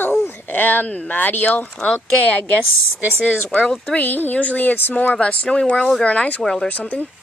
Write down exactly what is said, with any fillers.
Um, Mario. Okay, I guess this is World three. Usually it's more of a snowy world or an ice world or something.